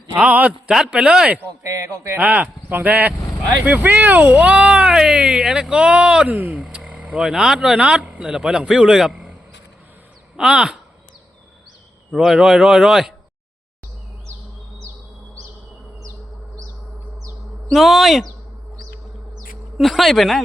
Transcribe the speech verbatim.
เอาจัดไปเลยกองเตะกองเตะอ่ากองเตะฟิวฟิวโอ้ยเอเล็กโกนรอยนัดรอยนัดเลยเราไปหลังฟิวเลยครับอ่ารอยรอยรอยรอยน้อยน้อยไปไหน